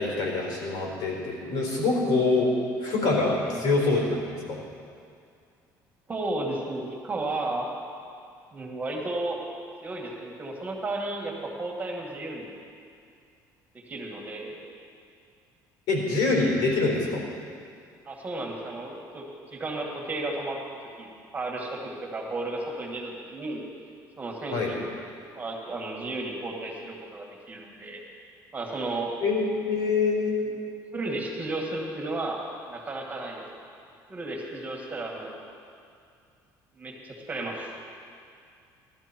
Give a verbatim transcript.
来たりなんかして回ってって、すごくこう、負荷が強そうじゃないですか。そうですね、負荷は、うん、割と強いですね。でもその代わり、やっぱ交代も自由にできるので。え、自由にできるんですか？あ、そうなんです。あの、時間が、時計が止まった時、ファウルした時とか、ボールが外に出た時に、その選手は、はい、あの自由に交代することができるので、まあ、その、えー、フルで出場するっていうのは、なかなかないです。フルで出場したら、めっちゃ疲れます。